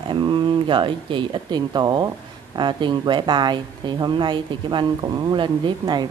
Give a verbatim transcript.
Em gửi chị ít tiền tổ, à, tiền quẻ bài. Thì hôm nay thì Kim Anh cũng lên clip này